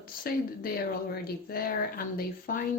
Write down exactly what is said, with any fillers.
say that they are already there and they find